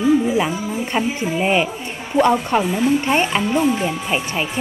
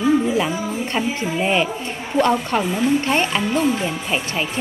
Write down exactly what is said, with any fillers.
หรือหลังนังคำขินแลผู้เอาเข่าในเมืองไทยอันลุ่งเหรียญไผ่ไฉ